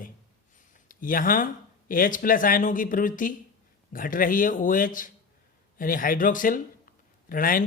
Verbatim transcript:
यहाँ H plus आयनों की प्रवृत्ति घट रही है, OH यानी हाइड्रोक्सिल ऋणायन